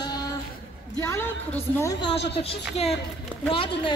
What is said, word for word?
dialog, rozmowa, że te wszystkie ładne